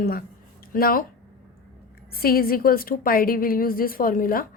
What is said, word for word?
mark. Now C is equals to pi d, we'll use this formula.